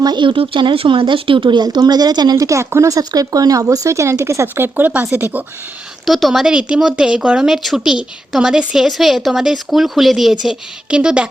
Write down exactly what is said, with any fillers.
আমার YouTube channel Sumana Das tutorial. তোমরা যারা চ্যানেলটিকে এখনও সাবস্ক্রাইব করোনি অবশ্যই চ্যানেলটিকে সাবস্ক্রাইব করে পাশে থেকো। তো তোমাদের ইতিমধ্যে গরমের ছুটি তোমাদের শেষ হয়ে তোমাদের স্কুল খুলে দিয়েছে, কিন্তু